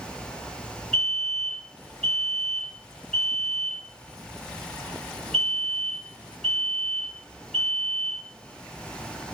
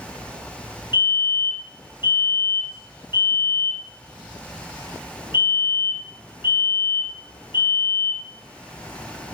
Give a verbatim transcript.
(no speech)